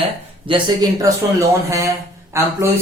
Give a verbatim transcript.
जैसे कि interest on loan है, एम्प्लॉय